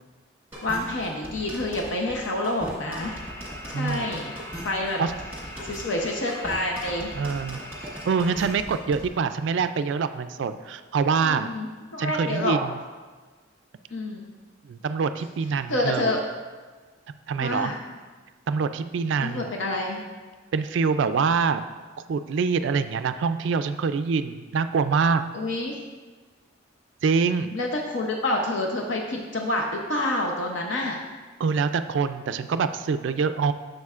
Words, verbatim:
วางแผนดีๆเธออย่าไปให้เขาหลอกนะใช่ไปแบบสวยๆเชิดๆไปเออเออฉันไม่กดเยอะดีกว่าฉันไม่แลกไปเยอะหรอกเงินสดเพราะว่าฉันเคยได้ยินตำรวจที่ปีนังเธอทำไมหรอตำรวจที่ปีนังตำรวจเป็นอะไรเป็นฟิลแบบว่าขูดรีดอะไรอย่างเงี้ยนักท่องเที่ยวฉันเคยได้ยินน่ากลัวมากอุ้ยจริงแล้วแต่คนหรือเปล่าเธอเธอไปผิดจังหวัดหรือเปล่าตอนนั้นน่ะเออแล้วแต่คนแต่ฉันก็แบบสืบเยอะๆอ๋อ